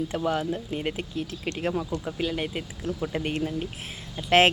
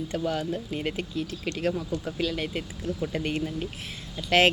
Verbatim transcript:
ఎంత బాగుందో. నేనైతే కీ టిక్ టిక్గా మా కుక్క పిల్లని అయితే ఎత్తుకుని ఫోటో దిగినండి. అట్లా